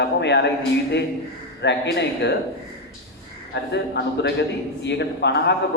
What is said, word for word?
අපෝ මෙයාලගේ ජීවිතේ රැකෙන එක අද අනුතරකදී සියයට පනහක